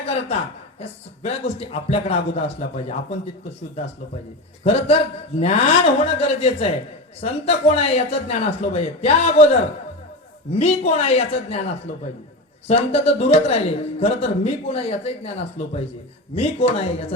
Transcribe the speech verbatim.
करता या सगळ्या गोष्टी आपल्याकडे अगोदर असल्या पाहिजे. आपण तितकं शुद्ध असलं पाहिजे. खरं तर ज्ञान होणं गरजेचं आहे. संत कोण आहे याचं ज्ञान असलं पाहिजे. त्या अगोदर मी कोण आहे याचं ज्ञान असलं पाहिजे. संत तर दूरच राहिले, खरं तर मी कोण आहे याचंही ज्ञान असलं पाहिजे. मी कोण आहे याचं